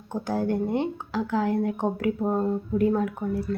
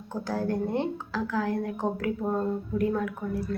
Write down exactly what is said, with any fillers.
ಹಾಕ್ಕೋತಾ ಇದ್ದೀನಿ. ಆ ಕಾಯಿಂದ ಕೊಬ್ಬರಿ ಪುಡಿ ಮಾಡ್ಕೊಂಡಿದ್ನ